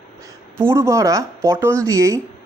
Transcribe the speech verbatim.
পুর ভরা পটল দিয়েই